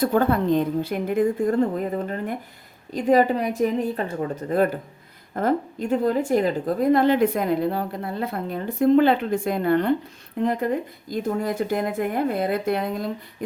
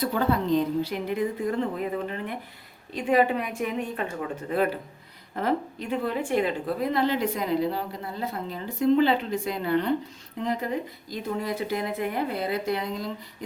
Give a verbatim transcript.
കൂടെ ഭംഗിയായിരിക്കും. പക്ഷേ എൻ്റെ ഒരു ഇത് തീർന്നു പോയി, അതുകൊണ്ടാണ് ഞാൻ ഇതായിട്ട് മാച്ച് ചെയ്യുന്ന ഈ കളർ കൊടുത്തത് കേട്ടോ. അപ്പം ഇതുപോലെ ചെയ്തെടുക്കും. അപ്പോൾ ഇത് നല്ല ഡിസൈനല്ലേ, നമുക്ക് നല്ല ഭംഗിയാണ്, സിമ്പിളായിട്ടുള്ള ഡിസൈനാണ്. നിങ്ങൾക്കത് ഈ തുണി വെച്ചിട്ട് തന്നെ ചെയ്യാം, വേറെ ഏതെങ്കിലും